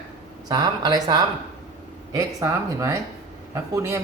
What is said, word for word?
ซ้ำอะไรซ้ำ x ซ้ำเห็นไหมแล้วคู่นี้